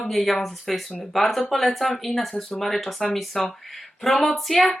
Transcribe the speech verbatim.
Ja Wam ze swojej strony bardzo polecam i na Sensu Mary czasami są promocje,